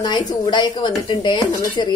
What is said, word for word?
നന്നായി ചൂടായൊക്കെ വന്നിട്ടുണ്ട്. നമ്മൾ ചെറിയ